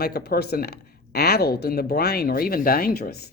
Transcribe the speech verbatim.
make a person addled in the brain or even dangerous.